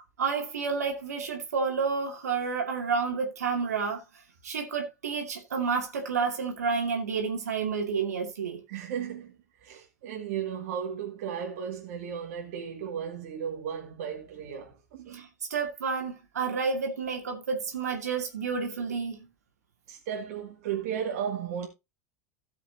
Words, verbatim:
I feel like we should follow her around with camera. She could teach a master class in crying and dating simultaneously. And you know how to cry personally on a date one oh one by Priya. Step one, arrive with makeup with smudges beautifully. Step two, prepare a